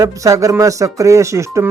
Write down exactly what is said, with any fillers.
અરબ સાગરમાં સક્રિય સિસ્ટમ